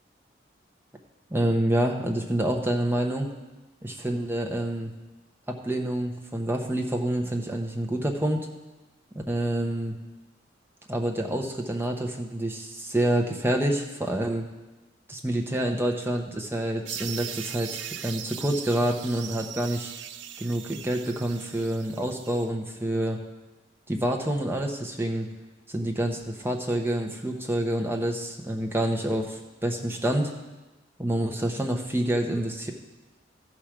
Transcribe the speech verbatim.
Ähm, ja, also ich bin da auch deiner Meinung. Ich finde, ähm, Ablehnung von Waffenlieferungen finde ich eigentlich ein guter Punkt. Ähm, aber der Austritt der NATO finde ich sehr gefährlich. Vor allem das Militär in Deutschland ist ja jetzt in letzter Zeit ähm, zu kurz geraten und hat gar nicht genug Geld bekommen für den Ausbau und für die Wartung und alles. Deswegen sind die ganzen Fahrzeuge und Flugzeuge und alles ähm, gar nicht auf bestem Stand. Und man muss da schon noch viel Geld investieren